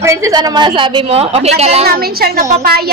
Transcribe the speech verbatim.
Princess, ano masasabi mo? Okay ka lang? Ang tagal namin siyang napapaya.